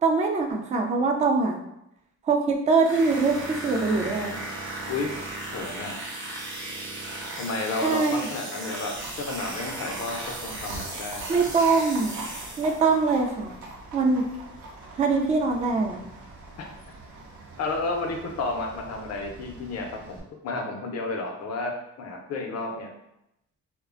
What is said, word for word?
ต้องไม่หนักค่ะเพราะว่าตองอ่ะพกฮีตเตอร์ที่มีรูปพี่ซิวไปอยู่ด้วยอุ้ยสวยอ่ะทำไมเราเราตั้งแต่ทำเลยแบบเสื้อกันหนาวไม่ต้องใส่ก็คงทำได้ไม่ต้องไม่ต้องเลยค่ะมันพอดีพี่ร้อนแรงอ่ะแล้วแล้ววันนี้คุณตองมามาทำอะไรที่ที่เนี่ยครับผมมาหาผมคนเดียวเลยหรอหรือว่ามาหาเพื่อนอีกรอบเนี่ย